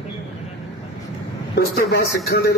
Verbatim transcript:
ਉਸ ਤੋਂ ਬਾਅਦ ਸਿੱਖਾਂ ਦੇ